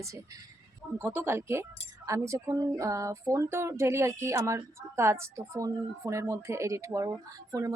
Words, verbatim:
গতকালকে আমি যখন ফোন তো ডেলি আর কি আমার কাজ, তো ফোন ফোনের মধ্যে এডিট করো, ফোনের